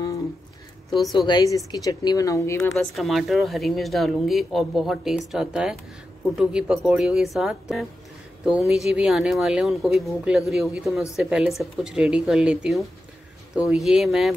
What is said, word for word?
हाँ तो so guys इसकी चटनी बनाऊंगी मैं, बस टमाटर और हरी मिर्च डालूंगी और बहुत टेस्ट आता है कुटू की पकौड़ियों के साथ। तो उमी जी भी आने वाले हैं, उनको भी भूख लग रही होगी, तो मैं उससे पहले सब कुछ रेडी कर लेती हूँ। तो ये मैं